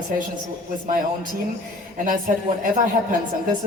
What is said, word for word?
conversations with my own team, and I said, whatever happens, and this